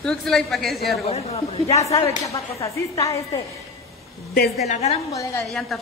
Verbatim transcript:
Tuxtla y Pajes y Argo. Ya sabes, chamacos, así está este, desde la gran bodega de llantas